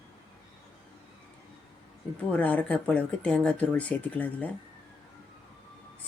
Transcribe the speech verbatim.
இப்போ ஒரு அரை கப் அளவுக்கு தேங்காய் துருவல் சேர்த்துக்கலாம். அதில்